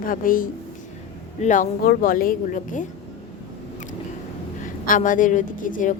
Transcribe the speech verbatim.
ভাবেই লঙ্গর বলে এগুলোকে। আমাদের ওদিকে যেরকম